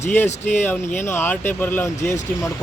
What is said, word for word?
G S T ಅವ್ನಿಗೇನು R ಟೇಪರೆಲ್ಲ ಅವ್ನು G S T ಮಾಡ್ಕೊಂಡು